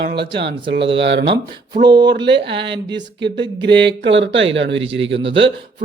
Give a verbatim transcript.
ുള്ള chance ഉള്ളത് കാരണം ഫ്ലോറിൽ ആൻറ്റി സ്കിഡ് ഗ്രേ കളർ ടൈലാണ് വിരിച്ചിരിക്കുന്നത്.